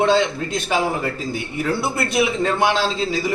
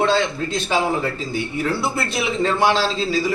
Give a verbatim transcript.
కూడా బ్రిటిష్ కాలంలో కట్టింది. ఈ రెండు బ్రిడ్జిల నిర్మాణానికి నిధులు